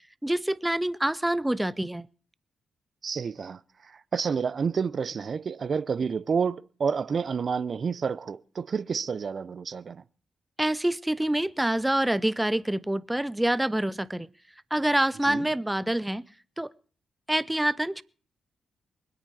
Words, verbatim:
जिससे प्लानिंग आसान हो जाती है। सही कहा। अच्छा, मेरा अंतिम प्रश्न है कि अगर कभी रिपोर्ट और अपने अनुमान में ही फर्क हो, तो फिर किस पर ज़्यादा भरोसा करें? ऐसी स्थिति में ताज़ा और आधिकारिक रिपोर्ट पर ज्यादा भरोसा करें। अगर जी। आसमान में बादल हैं, तो एहतियातन